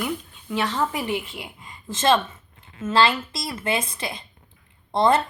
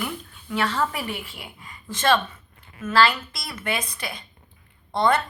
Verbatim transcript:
यहाँ पे देखिए, जब नाइन्टी वेस्ट है और